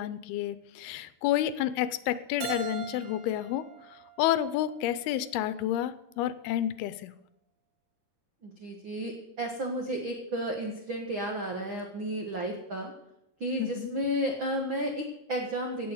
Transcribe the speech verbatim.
Plan किए, कोई unexpected adventure हो गया हो और वो कैसे स्टार्ट हुआ और एंड कैसे हुआ? जी, जी। ऐसा मुझे एक इंसिडेंट याद आ रहा है अपनी लाइफ़ का कि हुँ, हुँ। जिसमें अ, मैं एक एग्ज़ाम देने